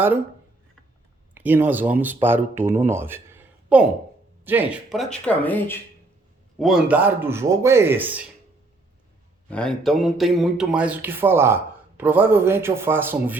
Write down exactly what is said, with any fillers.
e nós vamos para o turno nove. Bom, gente, praticamente o andar do jogo é esse, né? Então não tem muito mais o que falar. Provavelmente eu faça um vídeo